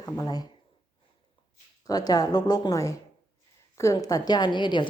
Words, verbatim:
ทำอะไรก็จะลกๆหน่อยเครื่องตัดหญ้านี้เดี๋ยว